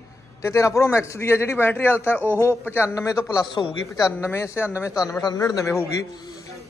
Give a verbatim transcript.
ਤੇ ਤੇਰਾਂ pro Max ਦੀ ਹੈ ਜਿਹੜੀ ਬੈਟਰੀ ਹੈਲਥ ਹੈ ਉਹ ਪਚਾਨਵੇਂ ਤੋਂ ਪਲੱਸ ਹੋਊਗੀ, ਪਚਾਨਵੇਂ, ਛਿਆਨਵੇਂ, ਸਤਾਨਵੇਂ, ਅਠਾਨਵੇਂ, ਨੜਿਨਵੇਂ ਹੋਊਗੀ।